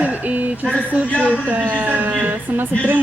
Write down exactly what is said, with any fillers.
І чи засуджуєте самозатримання